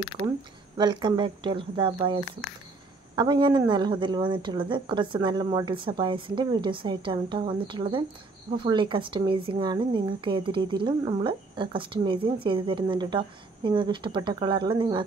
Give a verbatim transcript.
Welcome back to Al Huda abayas. അപ്പോൾ ഞാൻ ഇന്ന് അൽഹുദയിൽ വന്നിട്ടുള്ളത് കുറച്ച് നല്ല മോഡൽസ് അബായസിൻ്റെ വീഡിയോസ് ആയിട്ടാണ് കേട്ടോ വന്നിട്ടുള്ളത്. അപ്പോൾ ഫുള്ളി കസ്റ്റമൈസിങ് ആണ്. നിങ്ങൾക്ക് ഏത് രീതിയിലും നമ്മൾ കസ്റ്റമൈസിങ് ചെയ്ത് തരുന്നുണ്ട് കേട്ടോ. നിങ്ങൾക്ക് ഇഷ്ടപ്പെട്ട കളറിൽ നിങ്ങൾക്ക്